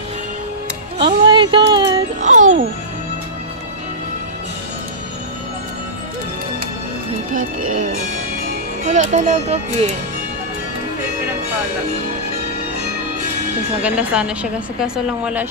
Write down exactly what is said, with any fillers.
Oh my god! Oh! Look at it. Wala talaga, Queen. Kasi maganda sana siya kasi kaso lang wala siya.